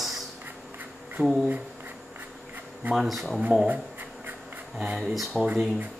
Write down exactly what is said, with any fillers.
two months or more, and it's holding